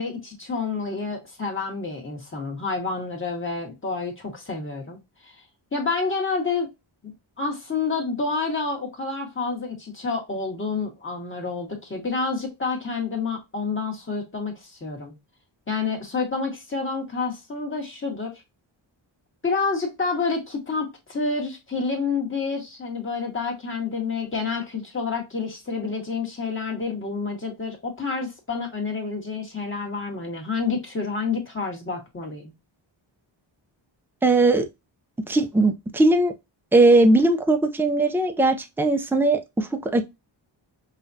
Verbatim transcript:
iç içe olmayı seven bir insanım. Hayvanları ve doğayı çok seviyorum. Ya ben genelde aslında doğayla o kadar fazla iç içe olduğum anlar oldu ki birazcık daha kendimi ondan soyutlamak istiyorum. Yani soyutlamak istiyorum kastım da şudur. Birazcık daha böyle kitaptır, filmdir, hani böyle daha kendimi genel kültür olarak geliştirebileceğim şeylerdir, bulmacadır. O tarz bana önerebileceğin şeyler var mı? Hani hangi tür, hangi tarz bakmalıyım? Ee, fi- Film, e, bilim kurgu filmleri gerçekten insanı ufuk